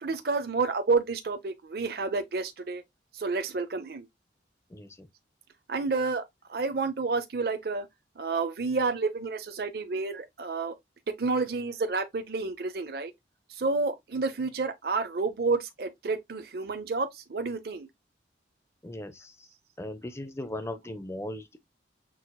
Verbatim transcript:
To discuss more about this topic, we have a guest today. So let's welcome him. Yes, yes. And uh, I want to ask you, like, uh, uh, we are living in a society where uh, technology is rapidly increasing, right? So in the future, are robots a threat to human jobs? What do you think? Yes. Uh, this is the one of the most